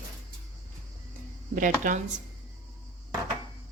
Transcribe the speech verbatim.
bread crumbs,